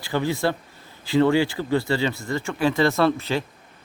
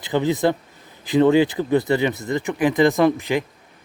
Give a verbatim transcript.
çıkabilirsem şimdi oraya çıkıp göstereceğim sizlere. Çok enteresan bir şey.